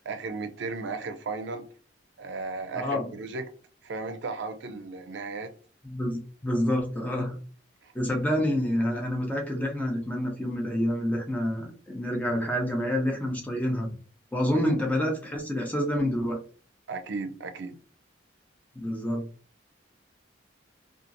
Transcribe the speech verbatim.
اخر ميد ترم، اخر فاينل، آه، اخر اه بروجكت، فاهم انت حلاوه النهايات. بز- بالظبط اه. صدقني انا متاكد ان احنا هنتمنى في يوم من الايام اللي احنا نرجع للحياه الجامعيه اللي احنا مش طايقينها، واظن انت بدات تحس الاحساس ده من دلوقتي. اكيد اكيد. بالظبط.